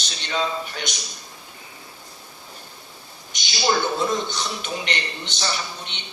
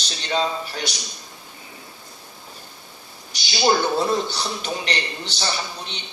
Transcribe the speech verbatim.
쓰리라 하였습니다. 시골 어느 큰 동네 의사 한 분이